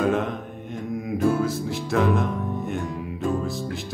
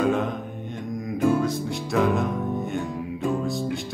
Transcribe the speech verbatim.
allein, du bist nicht allein, du bist nicht